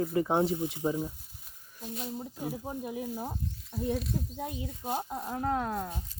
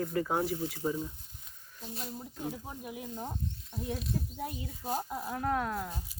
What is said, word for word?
இப்படி காஞ்சி போச்சு பாருங்க. பொங்கல் முடிச்சு எடுப்போம்னு சொல்லியிருந்தோம், எடுத்துட்டு தான் இருக்கோம். ஆனால்